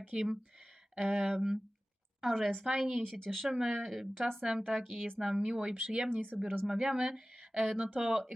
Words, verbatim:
takim, o, że jest fajnie i się cieszymy czasem, tak, i jest nam miło i przyjemnie i sobie rozmawiamy, no to